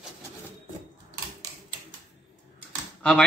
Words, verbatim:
अब